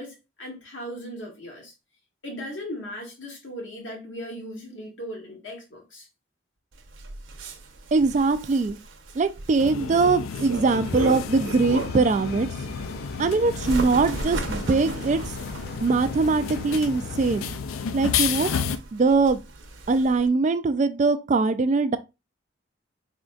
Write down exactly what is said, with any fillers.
and thousands of years. It doesn't match the story that we are usually told in textbooks. Exactly. Like, take the example of the Great Pyramids. I mean, it's not just big, it's mathematically insane. Like, you know, the alignment with the cardinal